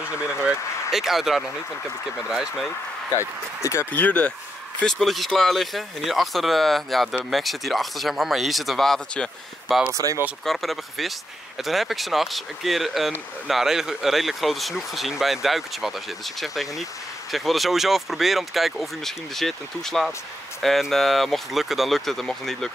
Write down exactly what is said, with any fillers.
Dus naar binnen gewerkt. Ik uiteraard nog niet, want ik heb de kip met rijst mee. Kijk, ik heb hier de visspulletjes klaar liggen. En hierachter, uh, ja, de Max zit hierachter, zeg maar. Maar hier zit een watertje waar we voorheen wel eens op karper hebben gevist. En toen heb ik 's nachts een keer een nou, redelijk, een redelijk grote snoek gezien bij een duikertje wat daar zit. Dus ik zeg tegen Niek, ik zeg, we willen sowieso even proberen om te kijken of hij misschien er zit en toeslaat. En uh, mocht het lukken, dan lukt het. En mocht het niet lukken,